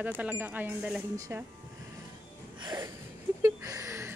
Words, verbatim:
Ata talaga kayang dalahin siya.